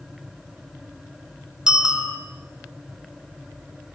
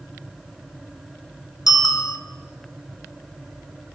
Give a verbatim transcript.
(no speech)